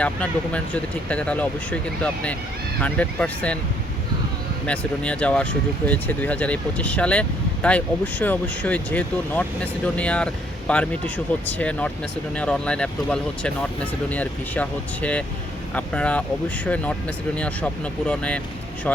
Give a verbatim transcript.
আপনার ডকুমেন্টস যদি ঠিক থাকে তাহলে অবশ্যই কিন্তু আপনি হান্ড্রেড পারসেন্ট ম্যাসিডোনিয়া যাওয়ার সুযোগ রয়েছে দুই হাজার পঁচিশ সালে। তাই অবশ্যই অবশ্যই যেহেতু নর্থ ম্যাসিডোনিয়ার পারমিট ইস্যু হচ্ছে, নর্থ ম্যাসিডোনিয়ার অনলাইন অ্যাপ্রুভাল হচ্ছে, নর্থ ম্যাসিডোনিয়ার ভিসা হচ্ছে, আপনারা অবশ্যই নর্থ ম্যাসিডোনিয়ার স্বপ্ন পূরণে